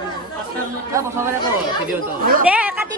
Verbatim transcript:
Deh,